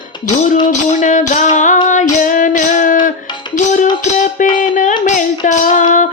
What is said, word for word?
गुरुगुण गायन गुरु कृपेन मिळता